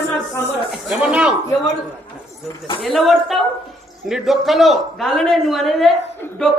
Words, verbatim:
ఏమన్నావు? ఎవరు ఎలా పడతావు? నీ డొక్కలో గాలనే నువ్వు అనేది డొక్క